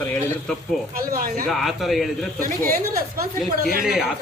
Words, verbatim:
ಹೇಳಿದ್ರೆ ತಪ್ಪು, ಈಗ ಆತರ ಹೇಳಿದ್ರೆ ತಪ್ಪು. ಕೇಳಿ